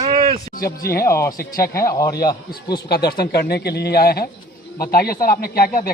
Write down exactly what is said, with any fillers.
शिक्षक जी हैं और शिक्षक हैं और यह इस पुष्प का दर्शन करने के लिए आए हैं। बताइए सर, आपने क्या क्या देखा?